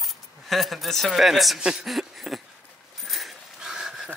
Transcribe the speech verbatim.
Dit zijn mijn pens. pens.